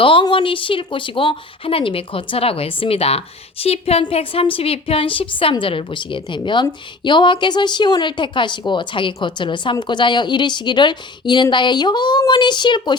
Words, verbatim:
영원히 쉴 곳이고 하나님의 거처라고 했습니다. 시편 백삼십이 편 십삼 절을 보시게 되면 여호와께서 시온을 택하시고 자기 거처를 삼고자 하여 이르시기를 이는 나의 영원히 쉴 곳이